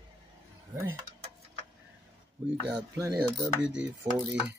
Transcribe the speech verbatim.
All right. We got plenty of W D forty